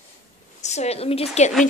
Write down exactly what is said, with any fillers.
Sorry, let me just get, let me